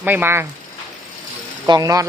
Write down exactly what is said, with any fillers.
ไม่มากล่องนอน